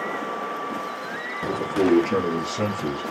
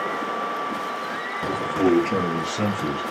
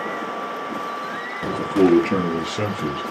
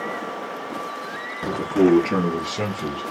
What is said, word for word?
before returning his senses.